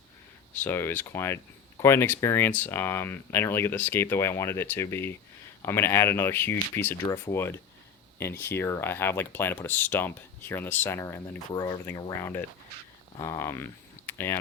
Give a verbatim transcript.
So it was quite quite an experience. Um, I didn't really get the scape the way I wanted it to be. I'm going to add another huge piece of driftwood in here. I have like a plan to put a stump here in the center and then grow everything around it. Um, and